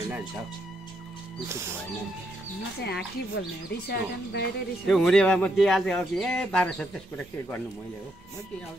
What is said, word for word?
त्यो हुने भए म दिइहाल्थेँ अब ए बाह्र सत्ताइस कुरा के गर्नु मैले हो म दिइहाल्थेँ